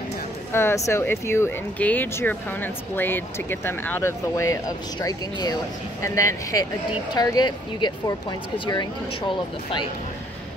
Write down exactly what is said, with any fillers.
Uh, so if you engage your opponent's blade to get them out of the way of striking you, and then hit a deep target, you get four points because you're in control of the fight.